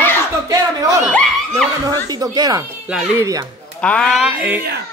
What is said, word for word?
TikTokera mejor. Mejor la mejor TikTokera. La Lidia. Ah, eh.